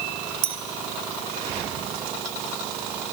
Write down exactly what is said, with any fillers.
(no speech)